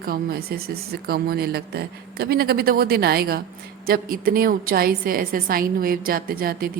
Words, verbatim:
कम ऐसे ऐसे ऐसे कम होने लगता है। कभी ना कभी तो वो दिन आएगा जब इतने ऊंचाई से ऐसे साइन वेव जाते जाते